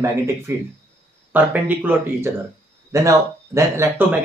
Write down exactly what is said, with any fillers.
magnetic field perpendicular to each other. Then, uh, then electromagnetic